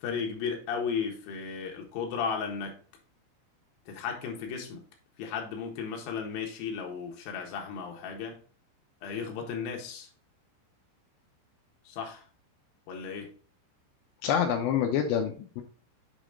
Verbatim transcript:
فرق كبير قوي في القدرة على انك تتحكم في جسمك. في حد ممكن مثلا ماشي لو في شارع زحمة او حاجة آه، يخبط الناس، صح ولا ايه؟ صح، ده مهم جدا.